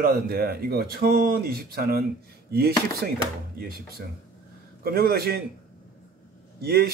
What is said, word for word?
라던데 이거 천이십사는 이의 십승이다고. 이의 십승. 그럼 여기 대신 이의